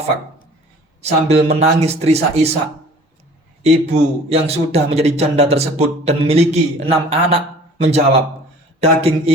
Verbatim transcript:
sambil menangis terisak-isak. Ibu yang sudah menjadi janda tersebut dan memiliki enam anak menjawab, daging